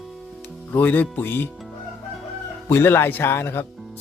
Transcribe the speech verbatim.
โรยด้วยปุ๋ยปุ๋ยละลายช้างนะครับ